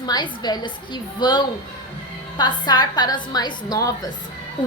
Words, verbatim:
mais velhas que vão passar para as mais novas. O